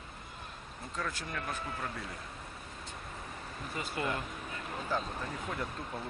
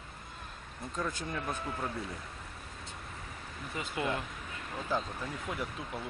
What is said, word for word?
Ну, короче, мне башку пробили. Это слово. Да. Вот так вот, они ходят тупо.